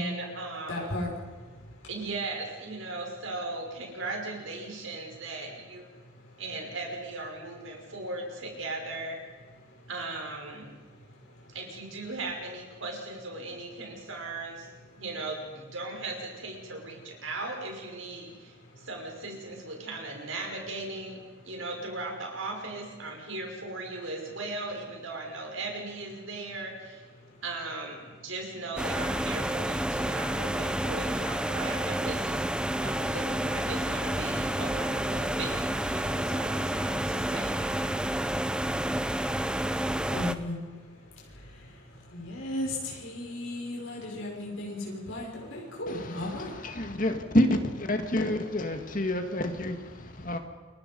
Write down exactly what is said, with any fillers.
And um, that part. Yes, you know, so congratulations that you and Ebony are moving forward together. Um, if you do have any questions or any concerns, you know, don't hesitate to reach out if you need some assistance with kind of navigating, you know, throughout the office. I'm here for you as well, even though I know Ebony is there. Um, just know Yes, Tila, did you have anything to reply? Okay, cool. All right. Yeah, thank you, uh, Tia. Thank you. Uh,